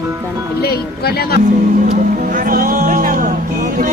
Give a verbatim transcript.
ഇല്ല ഇക്കൊല്ലം